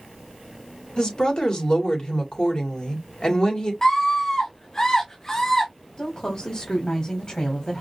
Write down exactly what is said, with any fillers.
His brothers lowered him accordingly, and when he... Still closely scrutinizing the trail of the